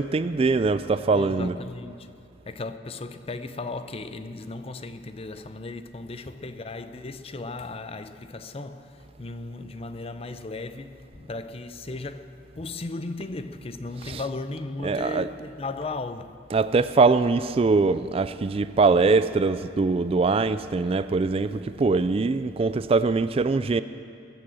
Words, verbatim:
entender, né, o que você tá falando. Exatamente. É aquela pessoa que pega e fala, ok, eles não conseguem entender dessa maneira, então deixa eu pegar e destilar a, a explicação em um, de maneira mais leve para que seja possível de entender, porque senão não tem valor nenhum é, ter dado a aula. Até falam isso, acho que de palestras do, do Einstein, né, por exemplo, que, pô, ele incontestavelmente era um gênio.